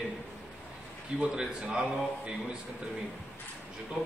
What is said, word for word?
ki bo tradicionalno in junijskem terminu. Že to